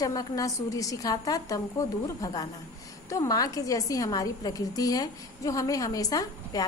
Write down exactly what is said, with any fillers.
चमकना सूर्य सिखाता तम को दूर भगाना। तो माँ के जैसी हमारी प्रकृति है जो हमें हमेशा प्यार